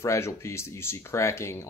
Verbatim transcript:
fragile piece that you see cracking